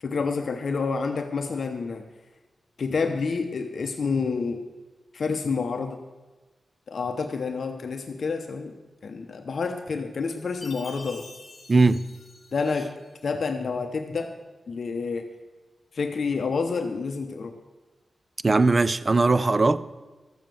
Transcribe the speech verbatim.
فكرة بازل كان حلو أوي. عندك مثلا كتاب ليه اسمه فارس المعارضة، أعتقد يعني اه كان اسمه كده، ثواني كان بحاول أفتكر، كان اسمه فارس المعارضة. امم ده أنا كتاب أن لو هتبدأ لفكري أباظة لازم تقراه. يا عم ماشي، انا اروح اقراه